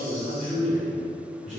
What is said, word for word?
Estados Unidos